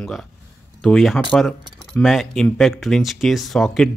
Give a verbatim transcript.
तो यहाँ पर मैं इम्पैक्ट रिंच के सॉकेट